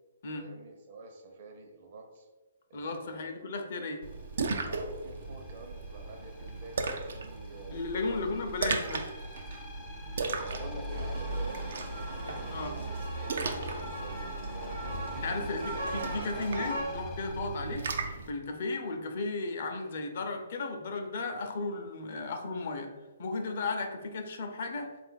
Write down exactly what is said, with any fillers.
امم سواء السفاري الغطس الغطس الحاجات دي كلها اختياريه. الفول كمان بتبقى غالية في البداية. اللاجون اللاجون ببلاش كمان. اه انت عارف في في كافيه هناك تروح كده تقعد عليه في الكافيه، والكافيه عامل زي درج كده، والدرج ده اخره اخره الميه، ممكن تفضل قاعد على الكافيه كده تشرب حاجه